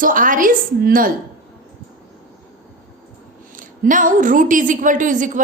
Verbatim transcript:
So R is null. Now root is equal to is equal